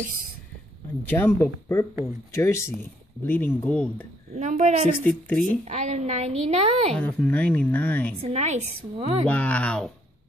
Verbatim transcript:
A jumbo purple jersey, bleeding gold. Number sixty-three out of ninety-nine. Out of ninety-nine. It's a nice one. Wow.